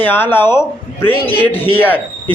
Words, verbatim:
यहाँ लाओ, bring it here.